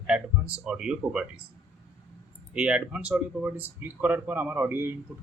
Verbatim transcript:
Advance audio properties. এই advance audio properties click করার পর আমার অডিও ইনপুট